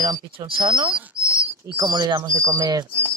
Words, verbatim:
Era un pichón sano. ¿Y cómo le damos de comer